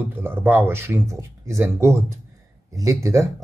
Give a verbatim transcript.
ال أربعة وعشرين فولت. اذا جهد الليد ده